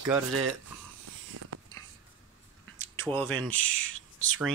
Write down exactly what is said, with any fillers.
Got it at twelve inch screen.